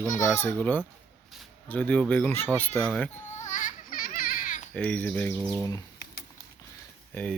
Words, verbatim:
বেগুন গাছ এগুলো, যদিও বেগুন সস্তা অনেক। এই যে বেগুন, এই